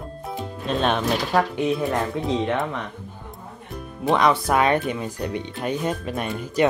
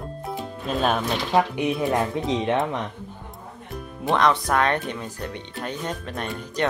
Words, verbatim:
Nên là mày có thoát y hay làm cái gì đó mà muốn outside thì mày sẽ bị thấy hết bên này, thấy chưa?